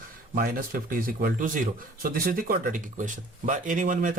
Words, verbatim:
minus fifty is equal to zero. So this is the quadratic equation. By any one method